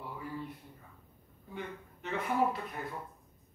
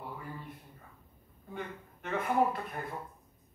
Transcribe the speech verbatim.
어린이 있습니다. 근데 얘가 삼월부터 계속